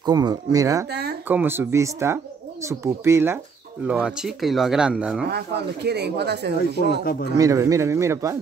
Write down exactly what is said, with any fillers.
Como, mira, como su vista, su pupila lo achica y lo agranda, ¿no? Ah, cuando quiere, mira, mira, mira, pa.